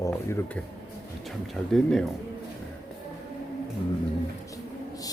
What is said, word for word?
어, 이렇게 참 잘 됐네요. 음.